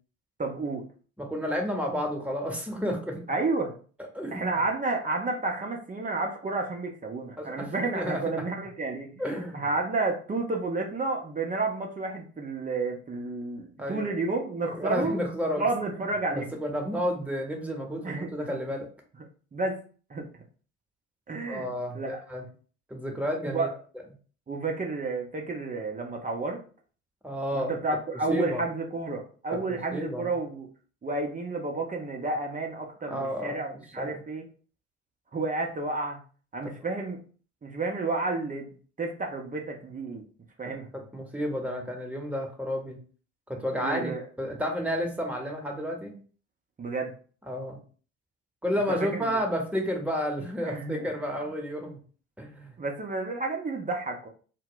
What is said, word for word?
طب قول. ما كنا لعبنا مع بعض وخلاص. ايوه احنا قعدنا قعدنا بتاع خمس سنين ما نلعبش كوره عشان بيكسبونا، انا مش فاهم احنا كنا بنعمل كده ليه. قعدنا طول طفولتنا بنلعب ماتش واحد في ال في ال طول اليوم نخسره نخسره نقعد نتفرج عليه، بس كنا بنقعد نبذل مجهود في الماتش ده، خلي بالك. بس اه لا كانت ذكريات جميله. وفاكر فاكر لما اتعورت اه انت بتاع اول حجز كوره اول حجز كوره و... وقايلين لباباك ان ده امان اكتر من الشارع ومش عارف ايه، وقعت وقعه انا مش فاهم مش فاهم الوقعه اللي تفتح ركبتك دي ايه، مش فاهم. كانت مصيبه، ده انا كان اليوم ده خرابي، كانت وجعاني. انت عارف ان هي لسه معلمه لحد دلوقتي بجد. اه كل ما اشوفها بفتكر بقى بفتكر بقى اول يوم. بس الحاجات دي بتضحك.